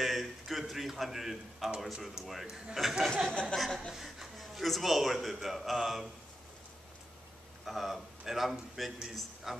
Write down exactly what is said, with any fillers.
A good three hundred hours worth of work. It was well worth it though. Um, um, and I'm making these. I'm